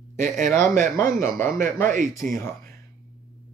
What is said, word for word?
And, and I'm at my number. I'm at my eighteen hundred.